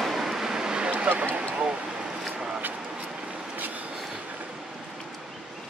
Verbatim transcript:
È stato molto